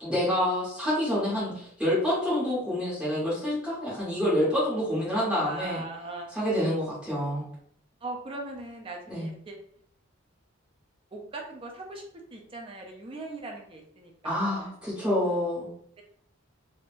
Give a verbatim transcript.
내가 사기 전에 한 열 번 정도 고민해서 내가 이걸 쓸까? 약간 이걸 열 번 정도 고민을 한 다음에 아. 사게 되는 것 같아요. 어 그러면은 나중에 네. 이렇게 옷 같은 거 사고 싶을 때 있잖아요. 유행이라는 게 있으니까. 아 그쵸. 네.